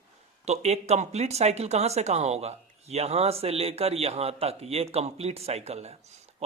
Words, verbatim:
तो एक complete cycle कहाँ से कहाँ होगा, यहाँ से लेकर यहाँ तक, ये कंप्लीट साइकिल है।